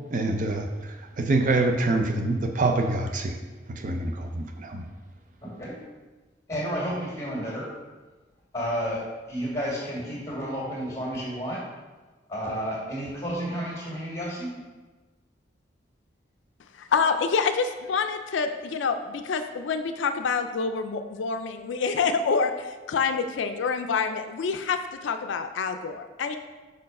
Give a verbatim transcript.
And uh, I think I have a term for the, the Papa Yahtzee. That's what I'm going to call them from now. Okay. Andrew, I hope you're feeling better. Uh, you guys can keep the room open as long as you want. Uh, any closing comments from you, Yahtzee? Uh, yeah, I just wanted to, you know, because when we talk about global warming we, or climate change or environment, we have to talk about Al Gore. I mean,